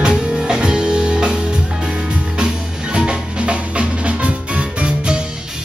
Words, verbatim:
(no speech)